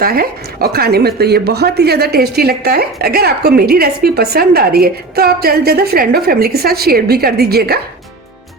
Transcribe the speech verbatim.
है और खाने में तो ये बहुत ही ज्यादा टेस्टी लगता है। अगर आपको मेरी रेसिपी पसंद आ रही है तो आप ज्यादा से ज्यादा फ्रेंड और फैमिली के साथ शेयर भी कर दीजिएगा।